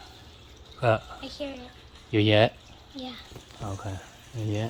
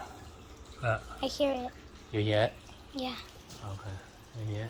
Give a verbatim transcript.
ก็ I hear it. You hear it? Yeah. Okay. You hear it?